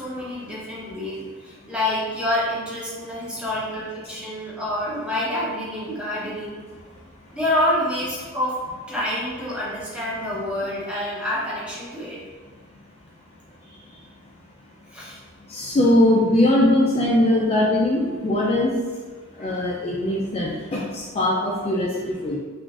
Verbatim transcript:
so many different ways, like your interest in the historical fiction or my dabbling in gardening. They are all ways of trying to understand the world and our connection to it. So, beyond books and uh, gardening, what else uh, ignites that spark of curiosity for you?